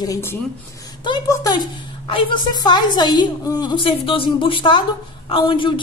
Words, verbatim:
direitinho. Então é importante. Aí você faz aí um, um servidorzinho boostado, onde o